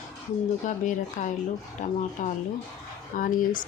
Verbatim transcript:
ముందుగా బీరకాయలు, టమాటాలు, ఆనియన్స్